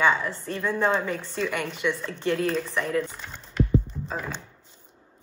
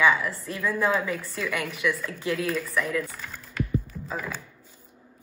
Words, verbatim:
Yes, even though it makes you anxious, giddy, excited. Okay.